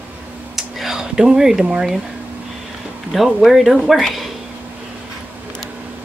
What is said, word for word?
Don't worry, Demarion. Don't worry, don't worry.